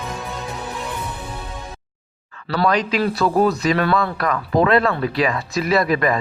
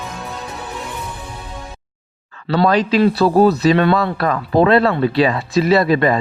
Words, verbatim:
Namaiting chogu zimemangka porelang bikia chilia ke be